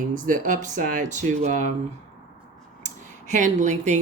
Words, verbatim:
The upside to um, handling things